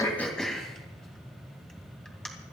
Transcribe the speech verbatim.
(no speech)